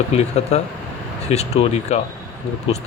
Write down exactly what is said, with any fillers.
लिखा था हिस्टोरिका पुस्तक